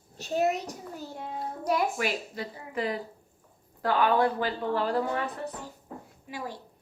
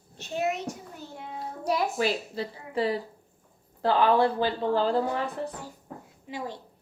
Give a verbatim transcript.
Cherry tomato. This. Wait, the the the olive went below the molasses? I, no, wait.